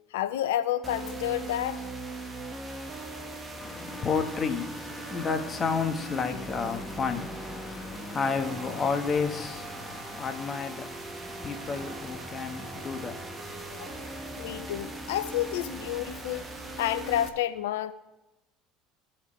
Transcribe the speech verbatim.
Have you ever considered that? Pottery. That sounds like uh, fun. I've always admired people who can do that. Me too. I see these beautiful handcrafted mugs